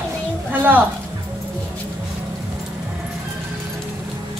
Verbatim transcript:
Hello.